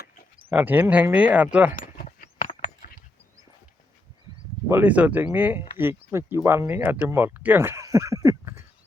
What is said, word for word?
หินแห่งนี้อาจจะบริสุทธิ์อย่างนี้อีกไม่กี่วันนี้อาจจะหมดเกลี้ยง